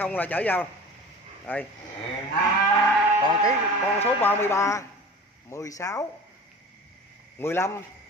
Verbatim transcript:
không là chở vào đây. Còn cái con số ba mươi ba, mười sáu, mười lăm,